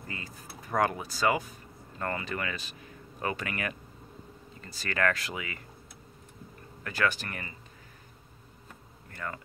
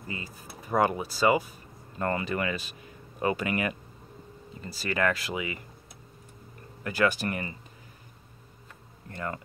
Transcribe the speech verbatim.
the throttle itself. And all I'm doing is opening it. You can see it actually adjusting in, you know,